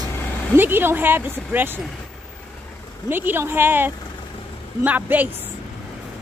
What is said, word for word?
Nikki don't have this aggression. Nikki don't have my base.